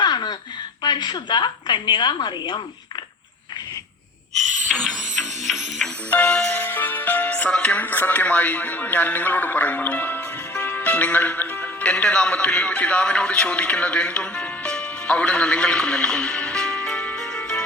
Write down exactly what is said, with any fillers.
ആണ് പരിശുദ്ധ കന്യകാമറിയം. സത്യം സത്യമായി ഞാൻ നിങ്ങളോട് പറയുന്നു, നിങ്ങൾ എൻ്റെ നാമത്തിൽ പിതാവിനോട് ചോദിക്കുന്നത് എന്തും അവിടുന്ന് നിങ്ങൾക്ക് നൽകും.